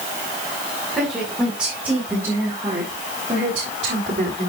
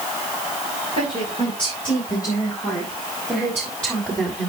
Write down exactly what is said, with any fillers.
Frederick went deep into her heart for her to talk about him.